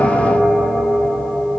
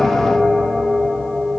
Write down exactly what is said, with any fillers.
(no speech)